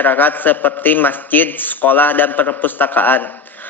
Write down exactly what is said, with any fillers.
masyarakat seperti masjid, sekolah, dan perpustakaan.